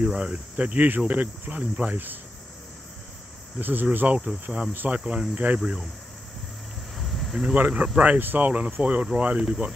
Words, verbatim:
Road, that usual big flooding place. This is a result of um, Cyclone Gabrielle. And we've got a brave soul on a four-wheel drive who got